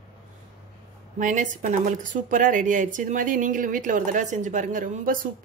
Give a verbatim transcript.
Minus இப்போ நம்மளுக்கு சூப்பராக ரெடி ஆயிடுச்சு. இது மாதிரி நீங்களும் வீட்டில் ஒரு தடவை செஞ்சு பாருங்கள். ரொம்ப சூப்பர்.